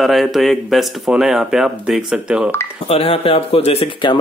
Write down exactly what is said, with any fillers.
रहा है तो एक बेस्ट फोन है, यहाँ पे आप देख सकते हो। और यहाँ पे आपको जैसे कि कैमरा